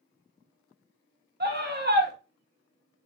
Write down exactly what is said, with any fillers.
(no speech)